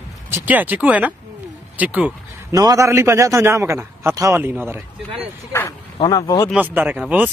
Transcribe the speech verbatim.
क्या चिकू है ना चिकू नवा दारे ली पंजा था नाम कना हाथा वाली नवा दारे ओना बहुत मस्त दारे कना बहुत